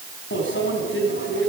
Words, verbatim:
Well, someone didn't create